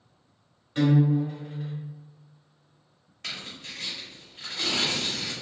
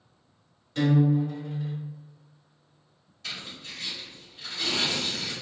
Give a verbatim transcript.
(no speech)